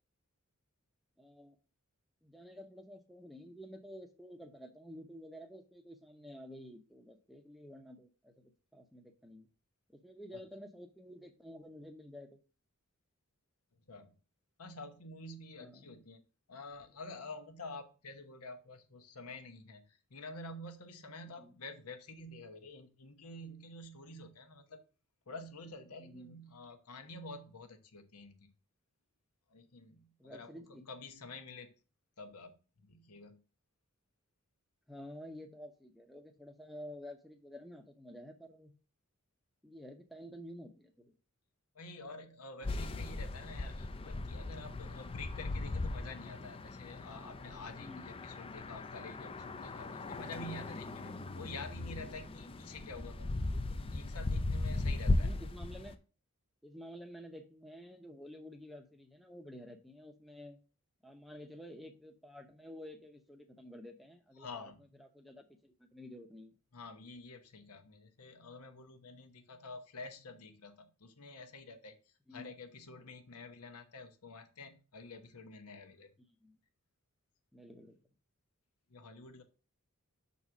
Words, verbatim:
अ, जाने का थोड़ा सा शौक नहीं, मतलब मैं तो स्क्रॉल करता रहता हूँ यूट्यूब वगैरह पे, उस पर कोई सामने आ गई तो बस देख ली, वरना तो ऐसा कुछ खास में देखता नहीं हूँ। उसमें भी ज्यादातर मैं अच्छा। साउथ की मूवी देखता हूँ, अगर मुझे मिल जाए तो। अच्छा। हाँ, साउथ की मूवीज भी अच्छी हाँ। होती हैं। अ, अगर अ, मतलब आप जैसे बोल रहे हैं आपके पास वो समय नहीं है, लेकिन अगर आपके पास कभी समय है तो आप हम्म। वेब वेब सीरीज देखा करिए। इन, इनके इनके जो स्टोरीज होते हैं ना, मतलब थोड़ा स्लो चलता है लेकिन हम्म। अ, कहानियां बहुत बहुत अच्छी होती हैं इनकी। लेकिन अगर वेब आपको सीरीज क- की। कभी समय मिले तब आप देखिएगा। हाँ, ये तो आप सही कह रहे हो कि थोड़ा सा वेब सीरीज वगैरह में आता तो मजा है, पर ये है कि टाइम कंज्यूम होती है थोड़ी। वही, और वेब सीरीज का ये रहता है ना यार जीवन की, अगर आप ब्रेक करके देखें तो मजा नहीं आता है। जैसे अ, आपने आज एक हम्म। एपिसोड देखा, कल एक एपिसोड देखा, तो फिर मजा भी नहीं आता देखने में, वो याद ही नहीं रहता कि पीछे क्या हुआ। एक साथ देखने में सही रहता है। हम्म, इस मामले में इस मामले में मैंने देखी हैं जो हॉलीवुड की वेब सीरीज है ना, वो बढ़िया रहती हैं। उसमें आप मान के चलो, एक पार्ट में वो एक एक स्टोरी खत्म कर देते हैं, अगले पार्ट हाँ। में फिर आपको ज्यादा पीछे झांकने की जरूरत नहीं है। हाँ, ये ये अब सही कहा आपने। जैसे अगर मैं बोलूँ, मैंने देखा था फ्लैश, जब देख रहा था तो उसमें ऐसा ही रहता है। हर हम्म। एक एपिसोड में एक नया विलन आता है, उसको मारते हैं, अगले एपिसोड में नया विलन। हम्म, बिल्कुल बिल्कुल। ये हॉलीवुड